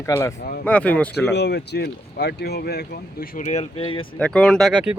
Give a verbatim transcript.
colour মাফি মুশকিল হবে চিল পার্টি হবে এখন দুইশো রিয়াল পেয়ে গেছি এখন টাকা কি